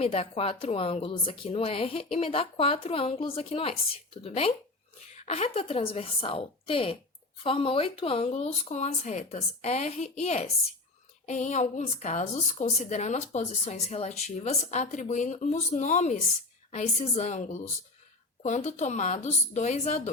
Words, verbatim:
me dá quatro ângulos aqui no R e me dá quatro ângulos aqui no S, tudo bem? A reta transversal T forma oito ângulos com as retas R e S. Em alguns casos, considerando as posições relativas, atribuímos nomes a esses ângulos, quando tomados dois a dois.